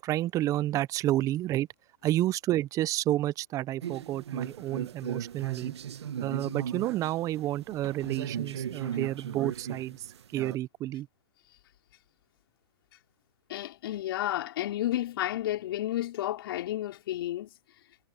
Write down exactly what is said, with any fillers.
trying to learn that slowly, right? I used to adjust so much that I forgot my own emotional need. Uh, but you know, now I want uh, relations uh, where both sides care equally. And, and yeah, and you will find that when you stop hiding your feelings,